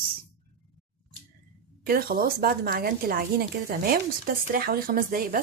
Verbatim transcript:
كده خلاص. بعد ما عجنت العجينه كده تمام وسبتها تستريح حوالي خمس دقايق بس،